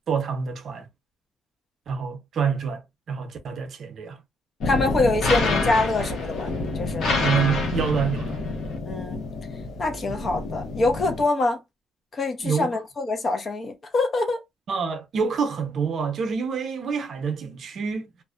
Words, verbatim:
坐他们的船，然后转一转，然后交点钱这样。他们会有一些农家乐什么的吗？就是，嗯，有的有的。嗯，那挺好的。游客多吗？可以去上面游做个小生意。呃，游客很多，就是因为威海的景区